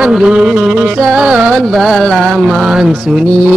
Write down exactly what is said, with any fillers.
Dusan balaman suni